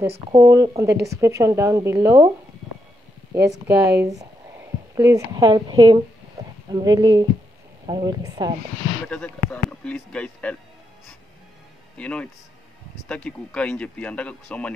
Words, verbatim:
the school on the description down below. Yes guys, please help him. I'm really I'm really sad. Please guys help. You know, it's staki kukaa nje pia, nataka kusoma.